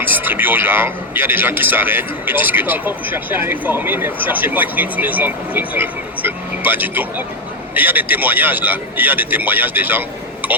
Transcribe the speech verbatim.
On distribue aux gens. Il y a des gens qui s'arrêtent et donc, discutent. Dans le fond, vous cherchez à informer, mais vous ne cherchez pas à créer du désordre. Pas du tout. Et il y a des témoignages là. Il y a des témoignages des gens. On